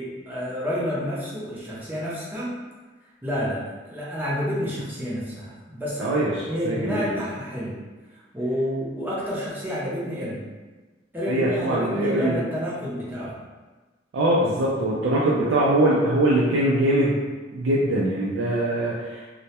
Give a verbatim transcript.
آآ راينر نفسه الشخصية نفسها لا، لا، لأ، لأ أنا عجبتني الشخصية نفسها، بس آه، هي هي الشخصية البناء جميلة بتاعها جدًا. حلو، و وأكتر شخصية عجبتني إيرين، إيرين هي دي طبعًا عجبتني لأن إيرين التناقض بتاعه. آه بالضبط، هو التناقض بتاعه هو ال هو اللي كان جامد جدًا يعني ده